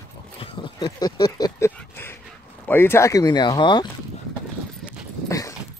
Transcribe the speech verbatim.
Why are you attacking me now, huh?